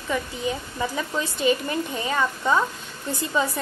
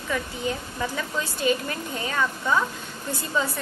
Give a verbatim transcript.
करती है। मतलब कोई स्टेटमेंट है आपका किसी पर्सन